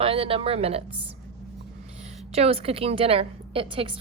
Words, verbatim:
Find the number of minutes. Joe is cooking dinner. It takes